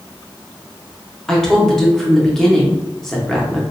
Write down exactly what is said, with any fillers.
"I told the Duke from the beginning," said Radcliffe.